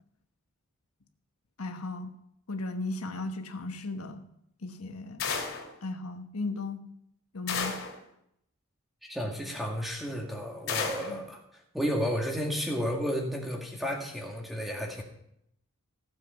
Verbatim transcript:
爱好，或者你想要去尝试的一些爱好、运动，有吗？想去尝试的，我我有啊，我之前去玩过那个皮划艇，我觉得也还挺